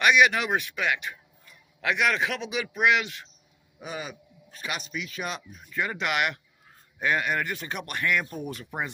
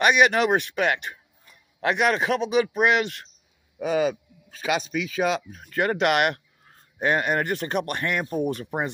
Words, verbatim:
I get no respect. I got a couple good friends, uh, Scott Speed Shop, Jedediah, and, and just a couple handfuls of friends